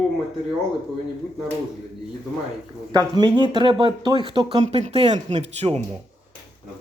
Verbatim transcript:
Матеріали повинні бути на розгляді. Є дома, які можуть... Так мені треба той, хто компетентний в цьому.